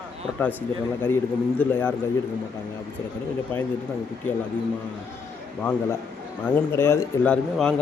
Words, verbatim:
புரட்டாசி செஞ்சிடலாம், கறி எடுக்க இந்தில் யாரும் கறி எடுக்க மாட்டாங்க அப்படின்னு சொல்லிட்டு கொஞ்சம் பயந்துட்டு நாங்கள் குட்டியால் அதிகமாக வாங்கலை. வாங்கன்னு கிடையாது, எல்லாருமே வாங்கலை.